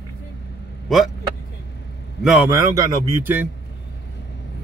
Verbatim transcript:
What? No, man, I don't got no butane.